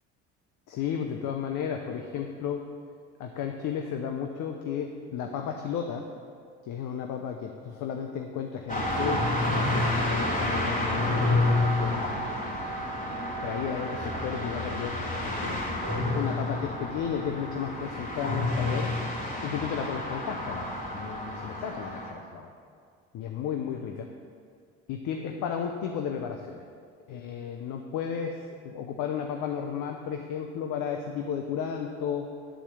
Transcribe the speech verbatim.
Sí, pues, de todas maneras, por ejemplo, acá en Chile se da mucho que la papa chilota, que es una papa que tú solamente encuentras en el sur, traída de otros sectores, digamos que es una papa que es pequeña, que es mucho más concentrada en el sabor, y que tú te la pones con cáscara, no se le saca la cáscara, y es muy, muy rica. Y es para un tipo de preparación. Eh, no puedes ocupar una papa normal, por ejemplo, para ese tipo de curanto